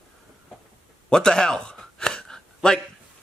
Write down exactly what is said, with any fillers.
What the hell? Like,